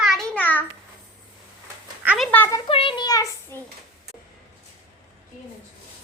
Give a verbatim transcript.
পারি না, আমি বাজার করে নিয়ে আসছি।